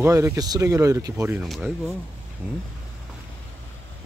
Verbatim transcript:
누가 이렇게 쓰레기를 이렇게 버리는 거야 이거? 응?